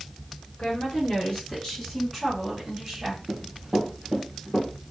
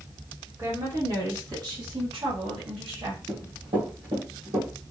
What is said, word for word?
Grandmother noticed that she seemed troubled and distracted.